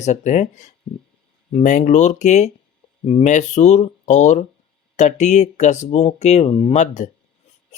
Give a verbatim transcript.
सकते हैं। मैंगलोर के मैसूर और तटीय कस्बों के मध्य